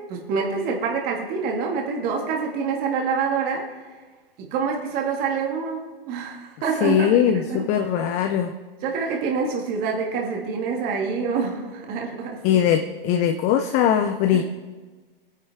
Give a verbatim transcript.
pues metes el par de calcetines, ¿no? Metes dos calcetines a la lavadora y ¿cómo es que solo sale uno? Sí, súper raro. Yo creo que tienen su ciudad de calcetines ahí o algo Y así. de, y de cosas, Bri.